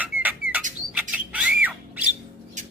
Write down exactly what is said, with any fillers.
(no speech)